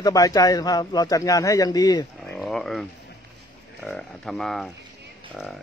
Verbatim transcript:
สบายใจเราจัดงานให้อย่างดีอ๋อเอออาตมา